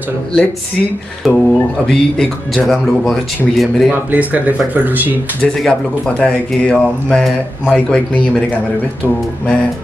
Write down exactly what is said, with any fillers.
चलो let's see. तो अभी एक जगह हम लोगों को बहुत अच्छी मिली है मेरे, वहाँ प्लेस कर दे पटपट ऋषि। जैसे कि आप लोगों को पता है कि आ, मैं माइक वाइक नहीं है मेरे कैमरे पे, तो मैं